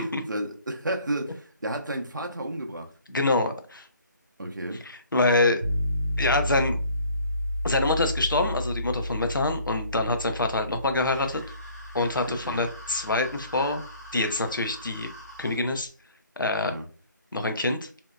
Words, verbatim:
Der hat seinen Vater umgebracht? Genau. Okay. Weil, ja, sein, seine Mutter ist gestorben, also die Mutter von Metehan, und dann hat sein Vater halt nochmal geheiratet und hatte von der zweiten Frau, die jetzt natürlich die Königin ist, äh, noch ein Kind.